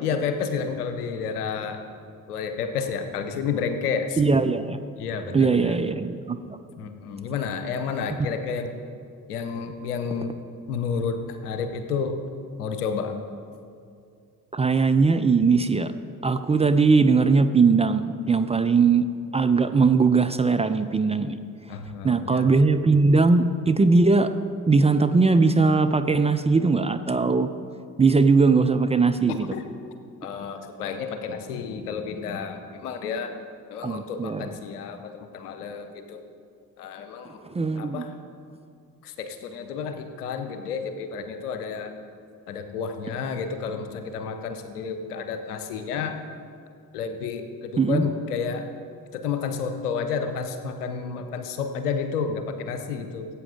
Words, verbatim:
Iya pepes misalkan kalau di daerah luar ya pepes ya. Kalau di sini berengkes. Iya iya iya. Iya betul. Iya iya iya. Hmm, gimana? Yang mana kira-kira yang yang menurut Arif itu mau dicoba? Kayaknya ini sih ya. Aku tadi dengarnya pindang yang paling agak menggugah selera nih pindang ini. Nah kalau biasanya pindang itu dia disantapnya bisa pakai nasi gitu nggak atau bisa juga nggak usah pakai nasi gitu? Uh, sebaiknya pakai nasi kalau pindang. Memang dia memang oh, untuk oh. makan siang atau makan malam gitu. Nah, memang hmm. apa teksturnya itu kan ikan gede, tapi ibaratnya itu ada ada kuahnya gitu. Kalau misalnya kita makan sendiri nggak ada nasinya, lebih lebih kurang hmm. kayak kita tuh makan soto aja atau makan makan makan sop aja gitu, nggak pakai nasi gitu.